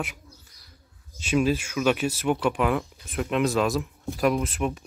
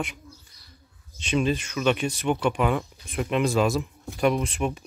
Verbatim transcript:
Şimdi şuradaki sibop kapağını sökmemiz lazım. Tabi bu sibop